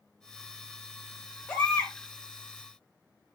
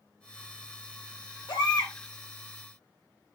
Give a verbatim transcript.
(no speech)